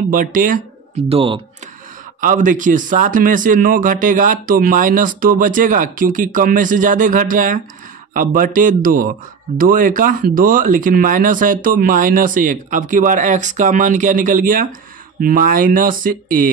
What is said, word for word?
बटे दो। अब देखिए सात में से नौ घटेगा तो माइनस दो बचेगा क्योंकि कम में से ज़्यादा घट रहा है। अब बटे दो, दो एका दो, लेकिन माइनस है तो माइनस एक। अब की बार एक्स का मान क्या निकल गया, माइनस एक।